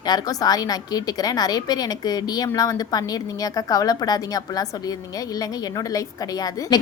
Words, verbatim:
யாருக்கும் சாரி நான் கேட்டுக்கிறேன். நிறைய பேர் எனக்கு டிஎம்லாம் வந்து பண்ணியிருந்தீங்க, அக்கா கவலைப்படாதீங்க அப்படிலாம் சொல்லியிருந்தீங்க. இல்லைங்க, என்னோடய லைஃப் கிடையாது.